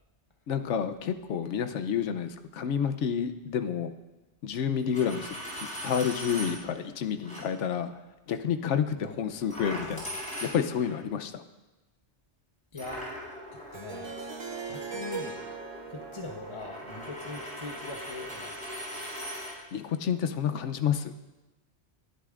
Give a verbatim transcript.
なんか結構皆さん言うじゃないですか。紙巻きでもじゅうミリグラム、パールじゅうミリからいちミリに変えたら逆に軽くて本数増えるみたいな。やっぱりそういうのありました？いや、えっとね、逆にこっちの方がニコチンきつい気がするな。ニコチンってそんな感じます？